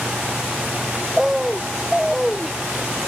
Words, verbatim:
(no speech)